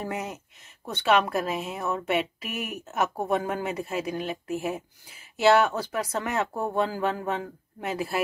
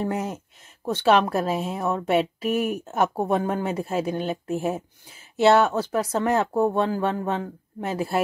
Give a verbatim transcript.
में कुछ काम कर रहे हैं और बैटरी आपको वन वन में दिखाई देने लगती है, या उस पर समय आपको वन वन वन में दिखाई